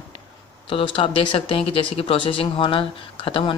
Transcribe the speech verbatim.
तो दोस्तों आप देख सकते हैं कि जैसे कि प्रोसेसिंग होना ख़त्म होने